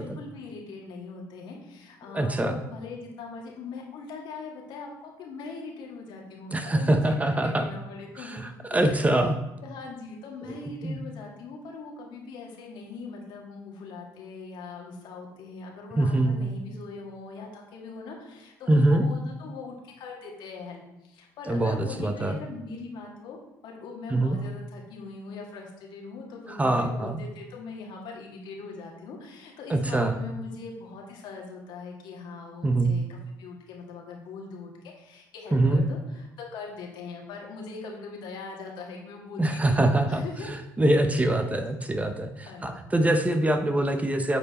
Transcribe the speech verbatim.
बिल्कुल भी इरिटेट नहीं होते हैं। अ, अच्छा। वो भले ही जितना मर्ज़ी मैं उल्टा क्या है पता है आपको कि मैं इरिटेट हो जाती हूँ, मुझे चिढ़ा के कहना पड़े तो। अच्छा। हाँ जी, तो मैं इरिटेट हो जाती हूँ पर वो कभी भी ऐसे नहीं मतलब मुँह फुलाते या गुस्सा होते हैं। अगर वो हुँ, रात भर हुँ। नहीं भी सोए हों या थके भी हों ना, तो हुँ, उनको हुँ। बोल दो तो वो उठ के कर देते हैं हेल्प। पर अगर बहुत अच्छी वहीं बात पे है। अगर मेरी बात हो और वो मैं हुँ, बहुत हुँ। ज़्यादा थकी हुई हूँ या फ्रस्ट्रेटेड हूँ तो फिर मुझसे हाँ, बोल हाँ। देते तो मैं यहाँ पर इरिटेट हो जाती हूँ। तो इस अच्छा। मामले में मुझे बहुत ही सहज होता है कि हाँ, वो हुँ, हुँ। मुझे कभी भी उठ के मतलब अगर बोल दूँ उठ के कि हुँ, हेल्प कर हुँ। दो तो कर देते हैं। पर मुझे कभी-कभी दया आ जाता है कि मैं बोलती नहीं हूँ। नहीं, अच्छी बात है, अच्छी बात है। हाँ हाँ, जी। तो जैसे अभी आपने बोला कि जैसे आप